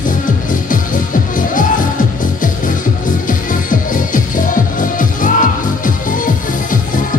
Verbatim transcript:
(no speech)